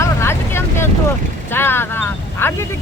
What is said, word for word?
రాజకీయం చేస్తూ ఆర్టీటీ